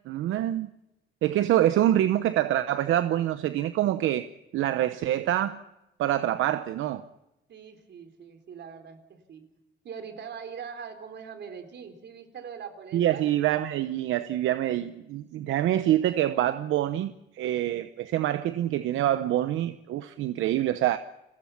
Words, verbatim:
Mm. Es que eso, eso es un ritmo que te atrapa, ese Bad Bunny, no sé, tiene como que la receta para atraparte, ¿no? Sí, sí, sí, sí, la verdad es que sí. Y ahorita va a ir a, a- ¿cómo es? A Medellín. ¿Sí viste lo de la Y polémica? así va a Medellín, así va a Medellín. Y déjame decirte que Bad Bunny, eh, ese marketing que tiene Bad Bunny, uff, increíble, o sea.